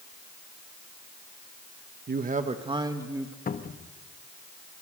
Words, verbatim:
You have a kind new